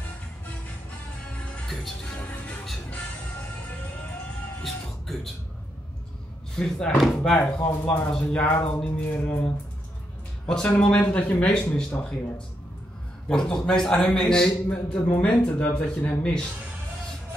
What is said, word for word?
Kut, die er ook in deze. Is toch wel kut. Vliegt het eigenlijk voorbij, gewoon langer als een jaar al niet meer. Uh... Wat zijn de momenten dat je het meest mist dan, Gerard? Wat ik nog het meest aan hem mis? Nee, de momenten dat, dat je hem mist.